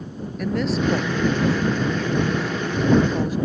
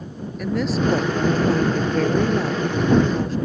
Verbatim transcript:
In this book, we learn the very life, emotions,